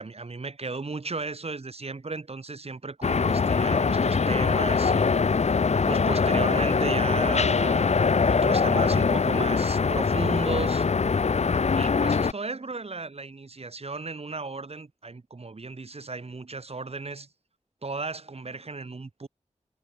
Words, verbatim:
A mí, a mí me quedó mucho eso desde siempre, entonces siempre como investigar estos temas, pues posteriormente ya otros temas un poco más profundos. Y pues esto es, bro, la, la iniciación en una orden. Hay, como bien dices, hay muchas órdenes, todas convergen en un punto